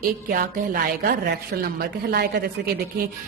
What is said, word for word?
एक क्या कहलाएगा, रैशनल नंबर कहलाएगा। जैसे कि देखिए